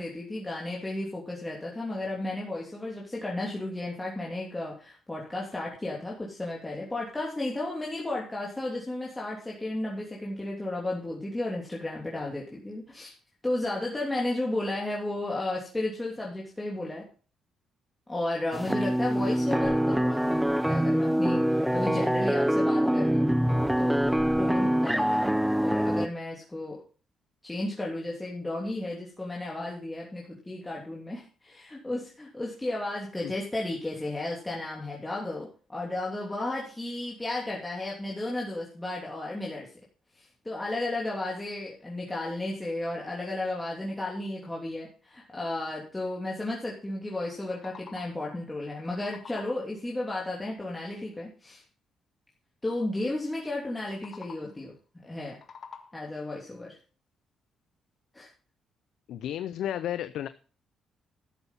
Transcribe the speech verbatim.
देती थी, गाने पे भी फोकस रहता था। मगर अब मैंने वॉइस ओवर जब से करना शुरू किया, इनफैक्ट मैंने एक पॉडकास्ट स्टार्ट किया था कुछ समय पहले। पॉडकास्ट नहीं था, वो मिनी पॉडकास्ट था जिसमें मैं साठ सेकंड नब्बे सेकंड के लिए थोड़ा बहुत बोलती थी और इंस्टाग्राम पे डाल देती थी। तो ज़्यादातर मैंने जो बोला है वो स्पिरिचुअल सब्जेक्ट्स पे ही बोला है। और uh, मुझे लगता है वॉइस ओवर अगर मैं अपनी अभी जनरली आपसे बात कर रही हूँ तो अगर मैं इसको चेंज कर लूँ, जैसे एक डॉगी है जिसको मैंने आवाज़ दी है अपने खुद की कार्टून में, उस उसकी आवाज़ कुछ इस तरीके से है। उसका नाम है डॉगो, और डॉगो बहुत ही प्यार करता है अपने दोनों दोस्त बड और मिलर से। तो अलग अलग आवाज़ें निकालने से, और अलग अलग आवाज़ें निकालनी एक हॉबी है, Uh, तो मैं समझ सकती हूँ कि वॉइस ओवर का कितना इम्पोर्टेंट रोल है। मगर चलो इसी पे बात आते हैं, टोनैलिटी पे। तो गेम्स में क्या टोनैलिटी चाहिए होती हो है as a voice over? Games में अगर